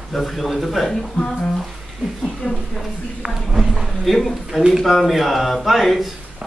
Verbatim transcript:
להתחיל לדבר. אם אני בא מהבית